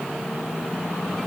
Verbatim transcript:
(no speech)